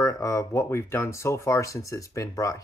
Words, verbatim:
of what we've done so far since it's been brought